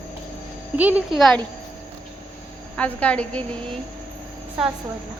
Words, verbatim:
गेली की गाडी, आज गाडी गेली सासवडला.